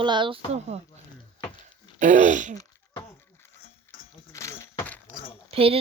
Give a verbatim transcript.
Olá, Peri